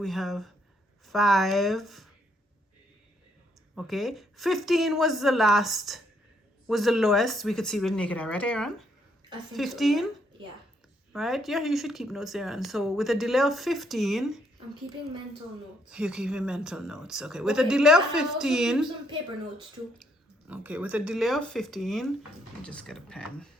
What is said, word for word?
we have five. Okay, fifteen was the last, was the lowest we could see with naked eye, right, Aaron? I think fifteen? So, yeah. Right? Yeah, you should keep notes, Aaron. So with a delay of fifteen. I'm keeping mental notes. You're keeping mental notes. Okay, with okay. a delay of fifteen. I also keep some paper notes too. Okay, with a delay of fifteen, let me just get a pen.